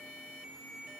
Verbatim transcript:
(no speech)